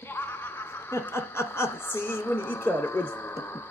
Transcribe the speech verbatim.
See, even he thought it was